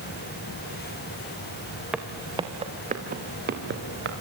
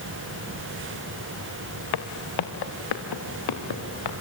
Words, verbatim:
(no speech)